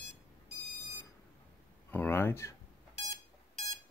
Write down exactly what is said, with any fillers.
All right.